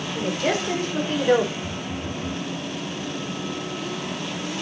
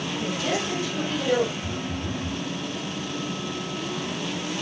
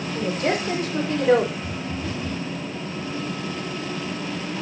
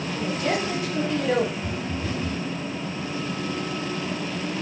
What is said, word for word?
It just finished cooking dough.